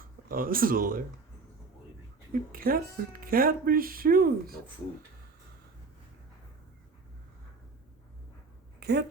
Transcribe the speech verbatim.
Oh, this is older. You can't, it can't be shoes. No food. Can't